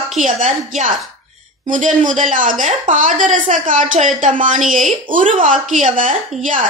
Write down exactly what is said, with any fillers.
உருவாக்கியவர் யார்? முதன் முதலாக பாதரச காற்றழுத்தமானியை உருவாக்கியவர் யார்?